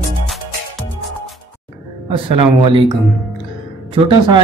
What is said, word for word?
अस्सलामुअलैकुम। छोटा सा